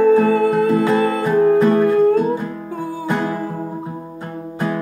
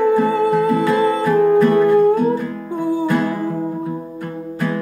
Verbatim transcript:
(no speech)